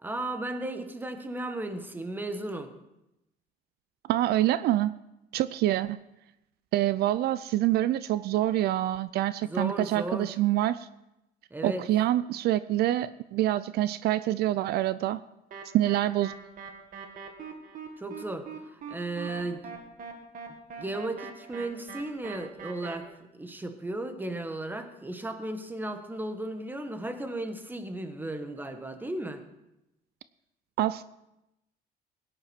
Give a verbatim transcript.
Aa, ben de İTÜ'den kimya mühendisiyim, mezunum. Aa öyle mi? Çok iyi. Ee, valla sizin bölüm de çok zor ya. Gerçekten Zor birkaç zor. arkadaşım var. Evet. Okuyan sürekli birazcık hani şikayet ediyorlar arada. Sinirler bozuk. Çok zor. Ee, Geometrik mühendisliği ne olarak iş yapıyor genel olarak? İnşaat mühendisliğinin altında olduğunu biliyorum da harita mühendisliği gibi bir bölüm galiba, değil mi?